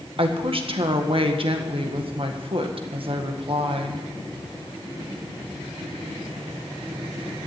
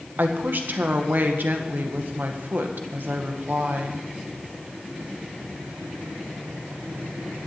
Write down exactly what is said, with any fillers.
I pushed her away gently with my foot as I replied.